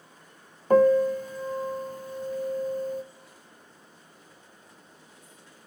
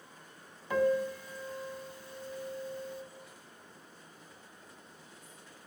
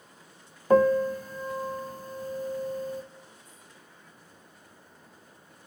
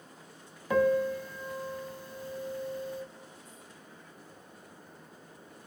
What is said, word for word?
(no speech)